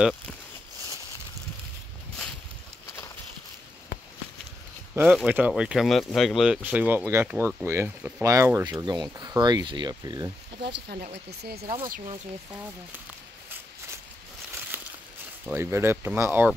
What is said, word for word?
Up. But we thought we'd come up and take a look and see what we got to work with. The flowers are going crazy up here. I'd love to find out what this is. It almost reminds me of salvia. Leave it up to my arbor.